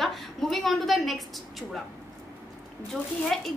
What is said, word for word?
moving on to the next चूड़ा जो कि है एक